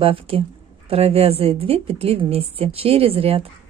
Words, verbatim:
Добавки. Провязывай две петли вместе через ряд.